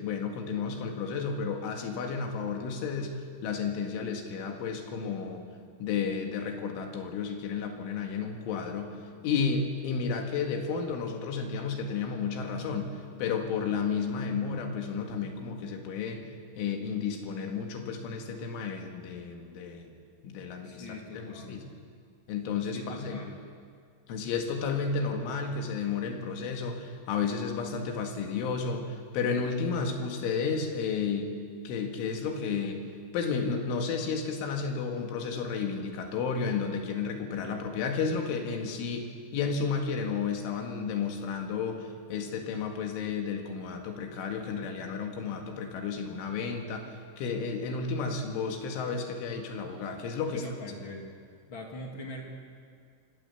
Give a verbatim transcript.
Bueno, continuamos con el proceso, pero así fallen a favor de ustedes, la sentencia les queda pues como de, de recordatorio, si quieren la ponen ahí en un cuadro. Y, y mira que de fondo nosotros sentíamos que teníamos mucha razón, pero por la misma demora, pues uno también como que se puede eh, indisponer mucho pues con este tema de, de, de, de la administración sí, de justicia. Entonces, sí, pase. Sí, es totalmente normal que se demore el proceso, a veces es bastante fastidioso, pero en últimas ustedes, eh, ¿qué, qué es lo que, pues no, no sé si es que están haciendo un proceso reivindicatorio en donde quieren recuperar la propiedad, qué es lo que en sí y en suma quieren o estaban demostrando este tema pues de, del comodato precario, que en realidad no era un comodato precario sino una venta, que en últimas vos que sabes que te ha dicho la abogada, qué es lo que está pasando. Va como primer